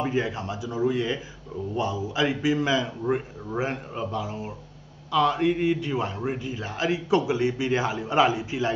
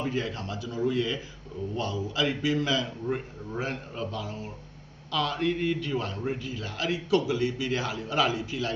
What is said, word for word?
ပြီးတဲ့အခါမှာကျွန်တော်တို့ရဲ့ဟိုအဲ့ဒီ payment rent ဘာလို့ R E D D Y ready လားအဲ့ဒီကုတ်ကလေးပေးတဲ့ဟာလေးအဲ့ဒါလေးဖြည့်လိုက်